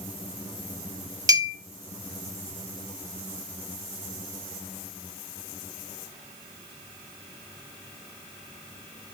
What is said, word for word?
(no speech)